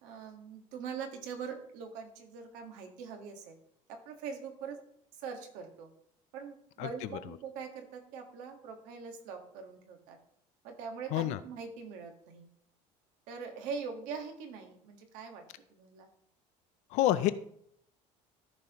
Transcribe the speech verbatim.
अं, तुम्हाला त्याच्यावर लोकांची जर काय माहिती हवी असेल, तर आपण Facebookवरच सर्च करतो. पण अगदी बरेचदा बरोबर. लोकं काय करतात, की आपला प्रोफाईलच लॉक करून ठेवतात. मग त्यामुळे हो काहीच ना. माहिती मिळत नाही. तर हे योग्य आहे की नाही? म्हणजे काय वाटतं तुम्हाला? हो, हे